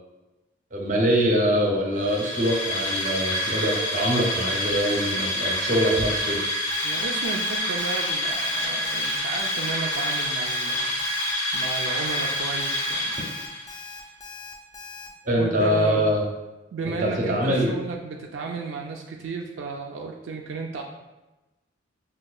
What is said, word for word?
ماليه ولا اسلوبك مع ال- تعاملك مع الجيران في شغلك نفسه؟ أنا اسمي بحب إن أنا تبقى ساعات إن أنا أتعامل مع ال- مع العملاء كويس يعني. انت وأنت بما انت إنك أنت في بتتعامل. شغلك بتتعامل مع ناس كتير، فقلت يمكن أنت